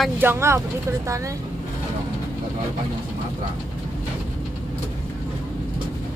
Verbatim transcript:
Panjangnya apa sih ceritanya? Nggak terlalu panjang Sumatera.